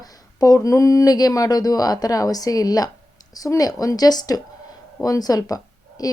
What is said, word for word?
ಪೌಡ್ ನುಣ್ಣಗೆ ಮಾಡೋದು ಆ ಥರ ಅವಶ್ಯ ಇಲ್ಲ. ಸುಮ್ಮನೆ ಒಂದು ಜಸ್ಟ್ ಒಂದು ಸ್ವಲ್ಪ